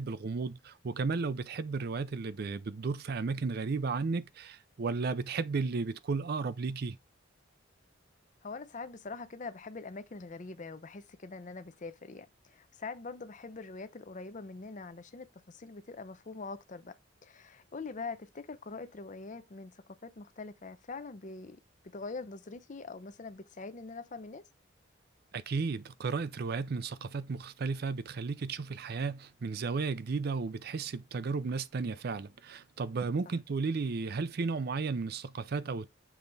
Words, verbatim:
الغموض؟ وكمان لو بتحبّي الروايات اللي ب بتدور في أماكن غريبة عنِّك والّا بتحبّي اللي بتكون أقرب ليكِ؟ هو أنا ساعات بصراحة كده باحب الأماكن الغريبة، وباحس كده إن أنا باسافر يعني، وساعات برضه باحب الروايات القريبة مننا علشان التفاصيل بتبقى مفهومة أكتر بقى. قُل لي بقى تفتكر قراءة روايات من ثقافات مختلفة فعلًا ب بتغيّر نظرتي أو مثلًا بتساعدني إن أنا أفهم الناس؟ أكيد قراءة روايات من ثقافات مختلفة بتخليكِ تشوفي الحياة من زوايا جديدة وبتحسي بتجارب ناس تانية فعلًا. طب صح. ممكن تقولي لي هل في نوع معين من الثقافات أو